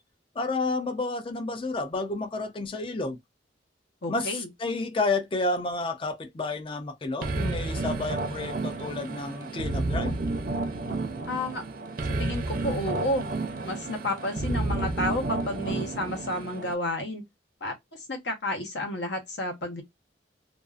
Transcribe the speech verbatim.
Para mabawasan ang basura bago makarating sa ilog. Mas Okey. nahihikayat kaya ang mga kapitbahay na makilahok kung may sabayang proyekto tulad ng clean-up drive? Ah, sa tingin ko po, oo. Mas napapansin ng mga tao kapag may sama-samang gawain. Parang mas nagkakaisa ang lahat sa pag